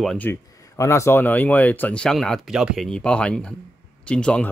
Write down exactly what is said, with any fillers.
玩具啊。那时候呢，因为整箱拿比较便宜，包含精装盒。